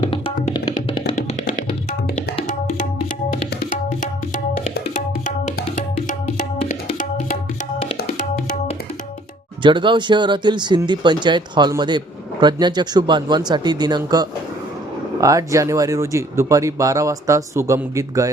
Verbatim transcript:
जळगाव शहरातील सिंधी पंचायत हॉलमध्ये प्रज्ञाचक्षू बांधवांसाठी दिनांक आठ जानेवारी रोजी दुपारी बारा वाजता सुगम गीत गायन